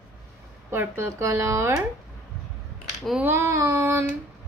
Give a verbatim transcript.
purple color, one.